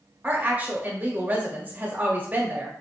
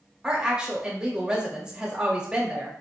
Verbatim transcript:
Our actual and legal residence has always been there.